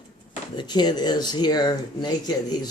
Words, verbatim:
The kid is here naked. He's